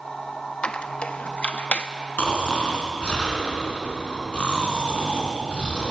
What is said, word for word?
(no speech)